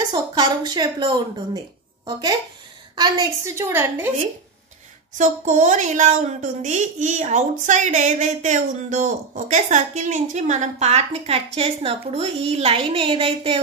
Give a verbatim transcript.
So curve shape లో ఉంటుంది. Okay, and next చూడండి, సో కోన్ ఇలా ఉంటుంది. ఈ అవుట్ సైడ్ ఏదైతే ఉందో, ఓకే, సర్కిల్ నుంచి మనం పార్ట్ ని కట్ చేసినప్పుడు ఈ లైన్ ఏదైతే